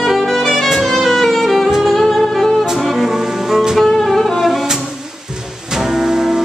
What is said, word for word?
(no speech)